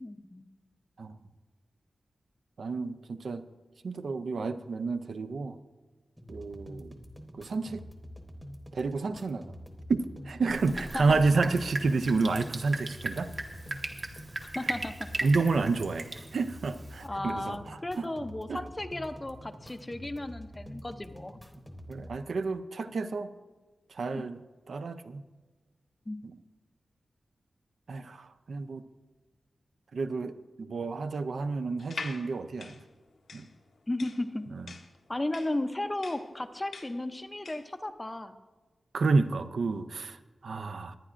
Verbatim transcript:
아, 나는 진짜 힘들어. 우리 와이프 맨날 데리고 그, 그 산책 데리고 산책 나가. 강아지 산책시키듯이 우리 와이프 산책시킨다? 운동을 안 좋아해. 그래서 아, 그래도 뭐 산책이라도 같이 즐기면은 되는 거지 뭐. 그래. 아니 그래도 착해서 잘 따라줘. 음. 아이고 그냥 뭐 그래도 뭐 하자고 하면은 해주는 게 어디야. 응. 아니면은 새로 같이 할 수 있는 취미를 찾아봐. 그러니까 그 아,